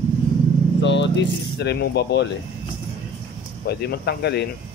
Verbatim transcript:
So this is removable eh. Pwede mong tanggalin.